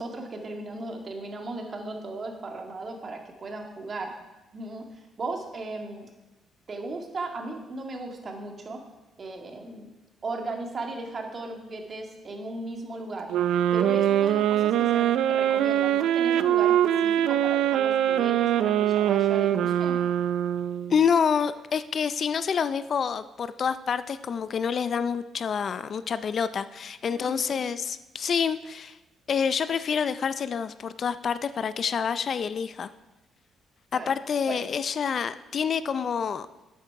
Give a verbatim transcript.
nosotros que terminando, terminamos dejando todo desparramado para que puedan jugar. ¿Vos eh, te gusta? A mí no me gusta mucho eh, organizar y dejar todos los juguetes en un mismo lugar, pero es una de las cosas que se recomienda. ¿No tenés un lugar específico para dejar los juguetes para que ella vaya y busquen? No, es que si no se los dejo por todas partes, como que no les da mucha, mucha pelota. Entonces, sí, eh, yo prefiero dejárselos por todas partes para que ella vaya y elija. Claro, bueno. Aparte, ella tiene como